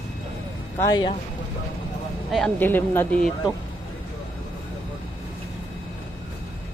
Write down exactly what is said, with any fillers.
Kaya. Ay, ang dilim na dito.